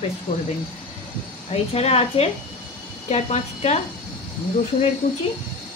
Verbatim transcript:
Paste করবেন। আর এছাড়া আছে চার পাঁচটা রসুনের কুচি,